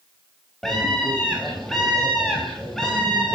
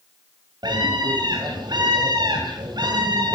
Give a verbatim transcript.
(no speech)